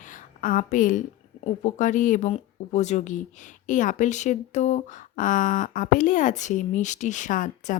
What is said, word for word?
Apple উপকারী এবং উপযোগী। এই আপেল সেদ্ধ আপেলে আছে মিষ্টি স্বাদ, যা